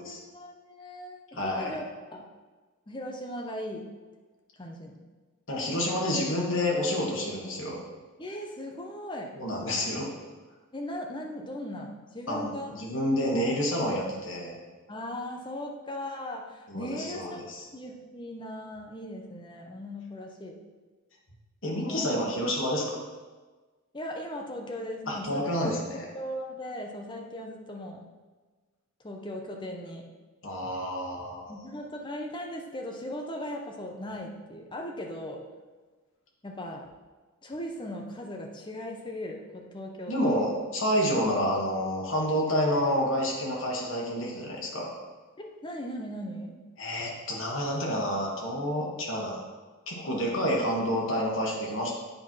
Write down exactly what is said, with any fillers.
はい。広島がいい感じ。なんか広島で自分でお仕事してるんですよ。えー、すごい。そうなんですよ。え、な、なん、どんな自あの、分が。自分でネイルサロンやってて、ああ、そうか。そうです、ネイルサロそうです。ンいいな、いいですね。女の子らしい。え、ミッキーさん今広島ですか？いや、今東京です。もあ、うずっと東京なんです東ね。京で、そう、最近はずっともう東京を拠点に。あ本当帰りたいんですけど、仕事がやっぱそうないっていう。あるけど、やっぱチョイスの数が違いすぎる。こ東京ー。でと。も、西条なら、あの、半導体の外資系の会社最近できたじゃないですか。え、なになになに。えーっと、名前なんだっけな、と、違うな。結構でかい半導体の会社できました。